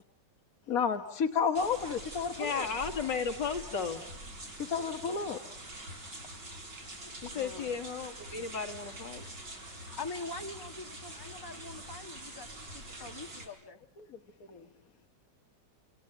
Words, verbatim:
No, she called her over here. She told her to pull yeah, up. Yeah, Audra made a post though. She told her to pull up. She said she at home if anybody want to fight. I mean, why you want people to come? Ain't nobody want to fight you. You got people police over there.